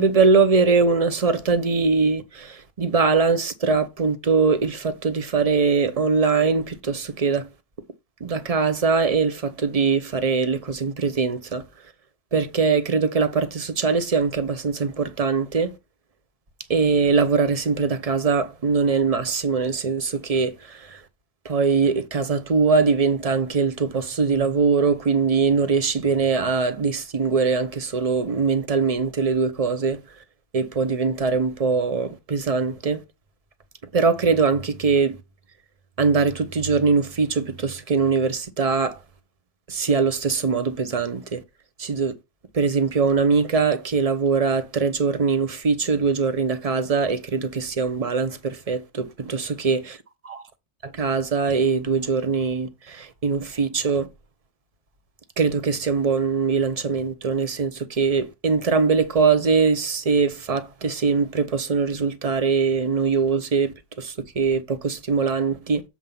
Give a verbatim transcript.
È bello avere una sorta di, di balance tra appunto il fatto di fare online piuttosto che da, da casa e il fatto di fare le cose in presenza, perché credo che la parte sociale sia anche abbastanza importante e lavorare sempre da casa non è il massimo, nel senso che poi casa tua diventa anche il tuo posto di lavoro, quindi non riesci bene a distinguere anche solo mentalmente le due cose e può diventare un po' pesante. Però credo anche che andare tutti i giorni in ufficio piuttosto che in università sia allo stesso modo pesante. Ci do- per esempio, ho un'amica che lavora tre giorni in ufficio e due giorni da casa e credo che sia un balance perfetto, piuttosto che a casa e due giorni in ufficio. Credo che sia un buon bilanciamento, nel senso che entrambe le cose, se fatte sempre, possono risultare noiose piuttosto che poco stimolanti.